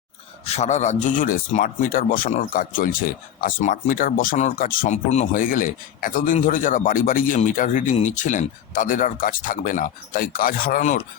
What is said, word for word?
সারা রাজ্য জুড়ে smart meter বসানোর কাজ চলছে। আর স্মার্ট মিটার বসানোর কাজ সম্পূর্ণ হয়ে গেলে এতদিন ধরে যারা বাড়ি বাড়ি গিয়ে মিটার রিডিং নিচ্ছিলেন তাদের আর কাজ থাকবে না। তাই কাজ হারানোর